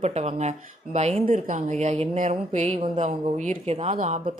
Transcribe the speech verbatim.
பட்டவங்க பயந்து இருக்காங்க ஐயா. எந்நேரமும் பேய் வந்து அவங்க உயிருக்கு ஏதாவது ஆபத்து